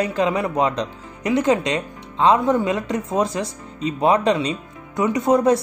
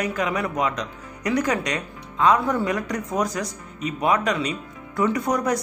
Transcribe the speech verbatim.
భయంకరమైన బార్డర్. ఎందుకంటే armour military forces ఈ బార్డర్ని ట్వంటీ ఫోర్ బై